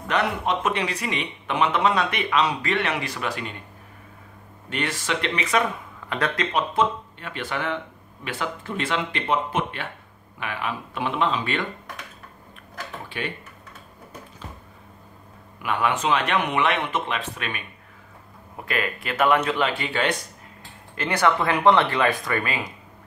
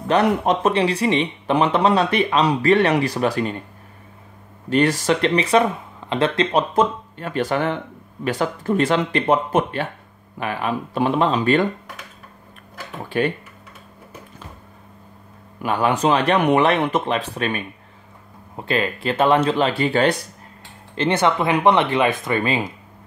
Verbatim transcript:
Dan output yang di sini, teman-teman nanti ambil yang di sebelah sini nih. Di setiap mixer ada tip output, ya biasanya biasa tulisan tip output ya. Nah, teman-teman ambil. Oke. Nah, langsung aja mulai untuk live streaming. Oke, kita lanjut lagi guys. Ini satu handphone lagi live streaming.